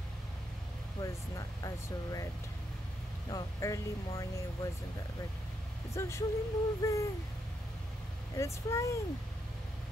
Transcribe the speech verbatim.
was not as red. No, early morning it wasn't that red. It's actually moving. And it's flying.